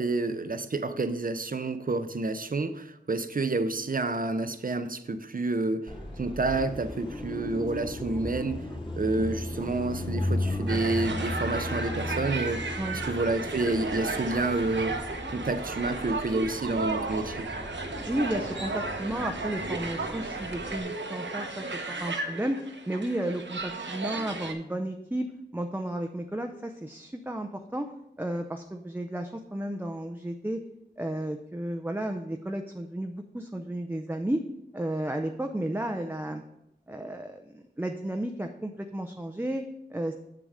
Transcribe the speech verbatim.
Et heu, l'aspect organisation, coordination ou est-ce qu'il y a aussi un aspect un petit peu plus, heu, contact, un peu plus, heu, relations humaines? Heu, justement, est-ce que des fois tu fais des des formations à des personnes, heu, Ouais. est-ce que voilà, est-ce qu'il y a il y a ce lien, heu, contact humain que qu'il y a aussi dans dans ton métier? Oui, il y a ce contact humain. Après les formations, si je peux ne plus en faire, ça c'est pas un problème. Mais oui, heu, le contact humain, avoir une bonne équipe, m'entendre avec mes collègues, ça c'est super important, heu, parce que j'ai eu de la chance quand même dans où j'étais, heu, que voilà, les collègues sont devenus beaucoup sont devenus des amis, heu, à l'époque. Mais là, la, hem, la dynamique a complètement changé, heu